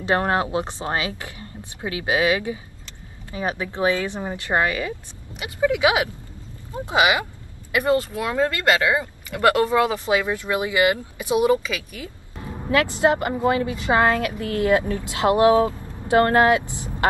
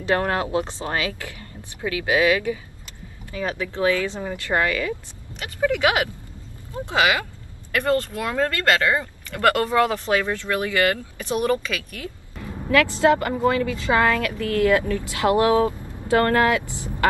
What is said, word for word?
donut looks like. It's pretty big. I got the glaze. I'm gonna try it. It's pretty good. Okay. If it was warm, it would be better. But overall, the flavor is really good. It's a little cakey. Next up, I'm going to be trying the Nutella donuts.